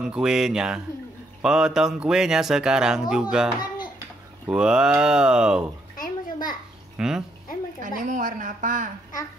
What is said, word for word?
kuenya, potong kuenya sekarang juga. Wow. Ayo mau coba. Hmm? Ayo mau coba. Ane mau warna apa?